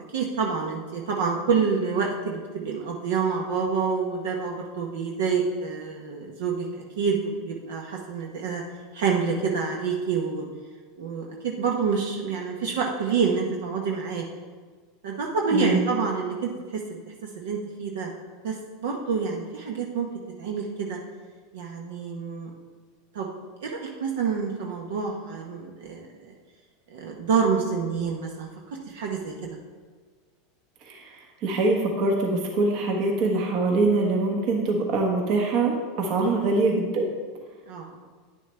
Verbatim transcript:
أكيد طبعًا، أنتِ طبعًا كل وقتِك بتبقي مقضّياه مع بابا، وده بقى برضه بيضايق آه، زوجِك أكيد، وبيبقى حاسس إن ده حِمل كده عليكِ، و وأكيد برضه مش يعني ما فيش وقت ليه إن أنتِ تقعدي معاه، فده طبيعي إمم. طبعًا إنِّك أنتِ تحسّي بالإحساس اللي أنتِ فيه ده، بس برضه يعني في حاجات ممكن تتعمل كده يعني امم، طَب إيه رأيِك مثلًا في موضوع آمم آآ آآ دار مسنّين مثلًا، فكّرتِ في حاجة زي كده؟ الحقيقة فكّرت بس كل الحاجات اللي حوالينا اللي ممكن تبقى متاحة أسعارها غالية جدًا. آه.